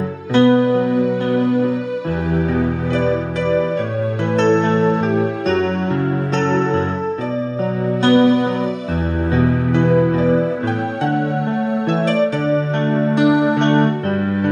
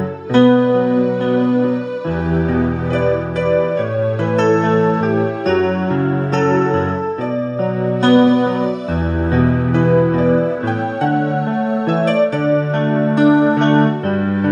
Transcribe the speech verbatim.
(no speech)